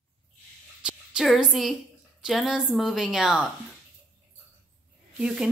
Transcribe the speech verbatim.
Jersey, Jenna's moving out. You can